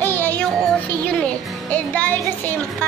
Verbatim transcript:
Eh, ayoko kasi yun eh. Eh, dahil kasi